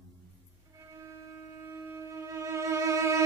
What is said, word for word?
(no speech)